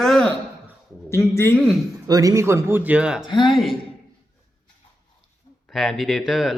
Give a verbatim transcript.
เออจริงๆเออนี่มีคนพูดเยอะใช่แพนพีเดเตอร์